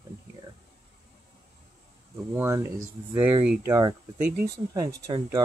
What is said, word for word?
in here. The one is very dark, but they do sometimes turn dark.